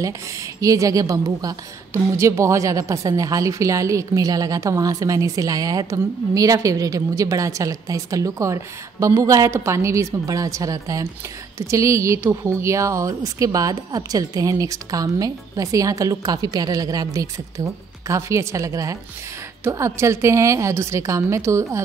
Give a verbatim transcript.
ये जगह बम्बू का तो मुझे बहुत ज़्यादा पसंद है। हाल ही फ़िलहाल एक मेला लगा था, वहाँ से मैंने इसे लाया है, तो मेरा फेवरेट है, मुझे बड़ा अच्छा लगता है इसका लुक। और बम्बू का है तो पानी भी इसमें बड़ा अच्छा रहता है। तो चलिए ये तो हो गया, और उसके बाद अब चलते हैं नेक्स्ट काम में। वैसे यहाँ का लुक काफ़ी प्यारा लग रहा है, आप देख सकते हो, काफ़ी अच्छा लग रहा है। तो अब चलते हैं दूसरे काम में। तो